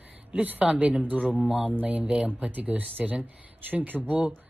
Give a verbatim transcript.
Lütfen benim durumumu anlayın ve empati gösterin. Çünkü bu